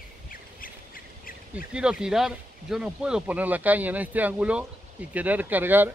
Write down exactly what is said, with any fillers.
y quiero tirar, yo no puedo poner la caña en este ángulo y querer cargar